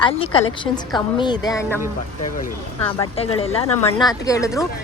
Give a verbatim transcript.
ಅಲ್ಲಿ ಕಲೆಕ್ಷನ್ಸ್ ಕಮ್ಮಿ ಇದೆ. ಆ್ಯಂಡ್ ನಮ್ಮ ಬಟ್ಟೆಗಳಿಲ್ಲ ಹಾಂ ಬಟ್ಟೆಗಳಿಲ್ಲ. ನಮ್ಮ ಅಣ್ಣ ಅತ್ತಿಗೆ ಹೇಳಿದ್ರು